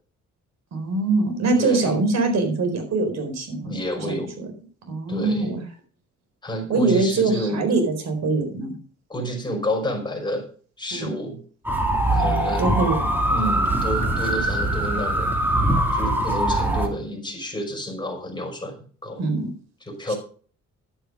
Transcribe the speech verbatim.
哦，那这个小对，龙虾等于说也会有这种情况，就也会有，像你说的。哦，对，它我以估计为只有是这种海里的才会有呢。估计这种高蛋白的食嗯，物，可能都会有。嗯，都多多少少都会让人就是不同程度的引起血脂升高和尿酸高，嗯。就飘